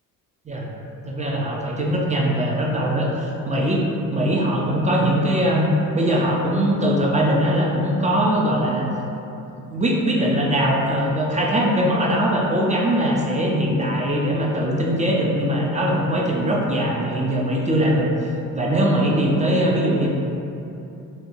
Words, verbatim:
Yeah, thực ra là họ khởi trương rất nhanh và rất lâu đó. Mỹ Mỹ họ cũng có những cái um, bây giờ họ cũng từ thời Biden á là cũng có gọi là quyết quyết định là đào ờ, khai thác một cái mỏ đó và cố gắng là sẽ hiện đại để mà tự tinh chế được, nhưng mà đó là một quá trình rất dài mà hiện giờ Mỹ chưa làm được. Và nếu Mỹ tìm tới ờ, ví dụ như